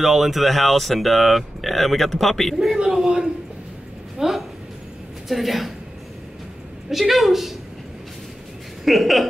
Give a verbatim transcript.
all into the house, and uh, yeah, and we got the puppy. Come here, little one. Huh? Set her down. There she goes.